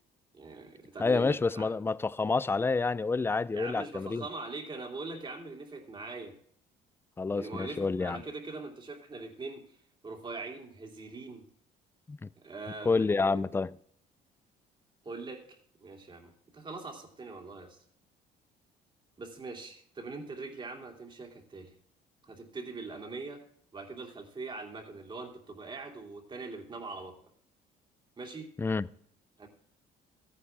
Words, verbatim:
يعني انت ايوه ماشي، بس ما, ما تفخمهاش عليا يعني، قول لي عادي، يا قول لي عم على مش التمرين. بفخمه عليك، انا بقول لك يا عم نفعت معايا. يعني خلاص ما هي ماشي، قول نفعت، لي يا انا عم. كده كده ما انت شايف احنا الاتنين رفيعين هزيلين. قول لي يا عم أه. طيب. اقول لك ماشي يا عم، انت خلاص عصبتني والله يا اسطى. بس ماشي، تمرينة الرجل يا عم هتمشيها كالتالي. هتبتدي بالاماميه وبعد كده الخلفيه على المكن، اللي هو انت بتبقى قاعد والتانية اللي بتنام على بطنك. ماشي. امم.